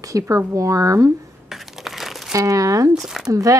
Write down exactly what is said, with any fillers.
keep her warm. And then